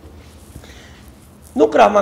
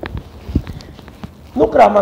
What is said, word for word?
No Krav Maga